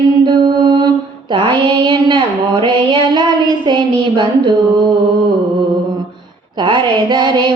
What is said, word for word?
ಎಂದು ತಾಯೆಯನ್ನ ಮೊರೆಯ ಲಾಲಿಸೆ ನೀ ಬಂದು ಕರೆದರೆ